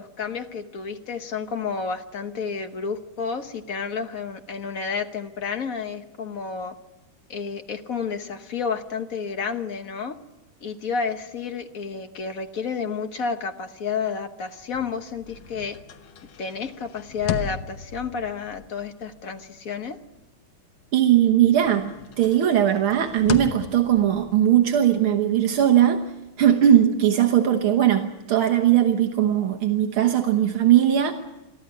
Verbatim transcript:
cambios que tuviste son como bastante bruscos y tenerlos en, en una edad temprana es como, eh, es como un desafío bastante grande, ¿no? Y te iba a decir eh, que requiere de mucha capacidad de adaptación. ¿Vos sentís que tenés capacidad de adaptación para todas estas transiciones? Y mira, te digo la verdad, a mí me costó como mucho irme a vivir sola. Quizás fue porque, bueno, toda la vida viví como en mi casa con mi familia